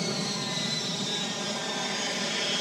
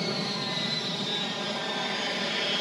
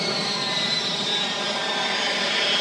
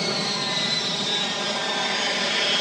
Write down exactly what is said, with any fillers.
(no speech)